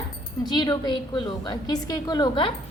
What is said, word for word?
Zero के equal होगा। किसके इक्वल होगा?